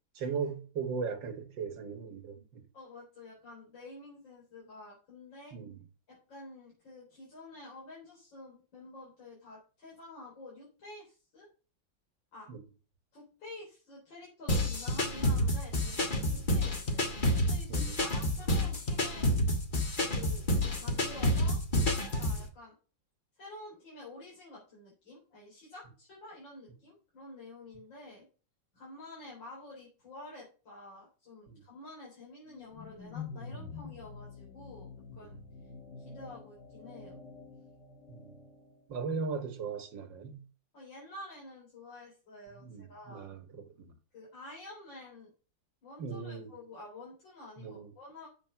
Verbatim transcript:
제목 보고 약간 그렇게 예상했는데. 어, 맞죠. 약간 네이밍 센스가. 근데 음. 약간 그 기존의 어벤져스 멤버들 다 퇴장하고 뉴페이스? 아, 음. 굿페이스 캐릭터도 등장하긴 하는데 굿페이스가 새로운 팀을 만들어서 약간 새로운 팀의 오리진 같은 느낌? 아니, 시작? 출발? 이런 느낌? 그런 내용인데 간만에 마블이 부활했다, 좀 간만에 재밌는 영화를 내놨다 이런 평이어가지고 약간 기대하고 있긴 해요. 마블 영화도 좋아하시나요? 어, 옛날에는 좋아했어요. 음, 제가 아, 그렇구나. 그 아이언맨 원투를 음. 보고, 아 원투는 아니고 음. 워낙